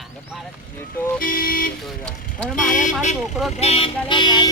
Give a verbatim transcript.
મારે છોકરો છે મંગા લે ગાડી